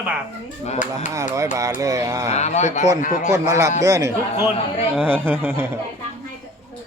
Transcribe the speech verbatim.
บาทคนละห้าร้อยบาทเลยอ่าทุกคนทุกคนมารับด้วยนี่ทุกคน